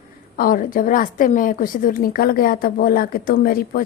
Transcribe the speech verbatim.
और जब रास्ते में कुछ दूर निकल गया तो बोला कि तुम मेरी